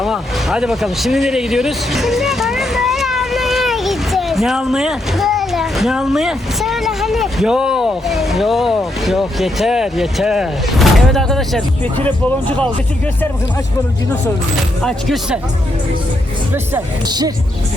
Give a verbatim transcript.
Tamam hadi bakalım, şimdi nereye gidiyoruz? Şimdi bana böyle almaya gideceğiz. Ne almaya? Böyle. Ne almaya? Şöyle hani. Yok yok yok yeter yeter. Evet arkadaşlar, Betül'e baloncuk aldı. Betül göster bakayım, aç baloncuğu nasıl oluyor? Aç göster. Göster. Şir.